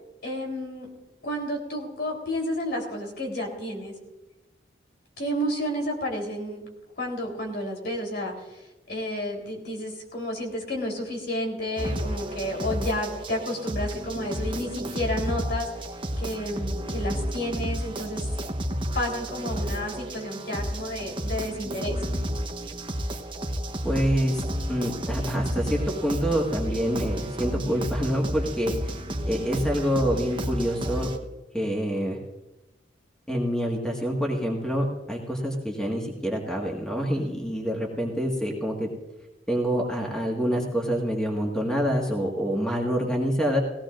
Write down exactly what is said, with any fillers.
Em, cuando tú co- piensas en las cosas que ya tienes, ¿qué emociones aparecen cuando, cuando las ves? O sea, eh, di- dices como sientes que no es suficiente, como que, o ya te acostumbraste como a eso y ni siquiera notas que, que las tienes, entonces pasan como a una situación ya como de, de desinterés. Pues, mm, a hasta cierto punto también, eh, siento culpa, ¿no? Porque, eh, es algo bien curioso que en mi habitación, por ejemplo, hay cosas que ya ni siquiera caben, ¿no? Y y de repente se como que tengo a algunas cosas medio amontonadas o o mal organizadas,